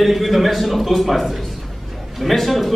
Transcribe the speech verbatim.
Ik wil de mission of Toastmasters. De mission of